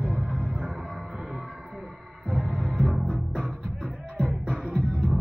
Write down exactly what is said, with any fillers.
(no speech)